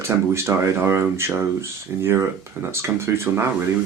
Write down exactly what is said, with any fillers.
September we started our own shows in Europe, and that's come through till now really.